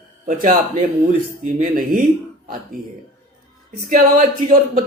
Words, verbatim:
त्वचा अपने मूल स्थिति में नहीं आती है। इसके अलावा एक चीज और